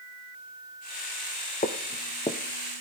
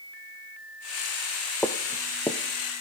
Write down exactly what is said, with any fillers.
(no speech)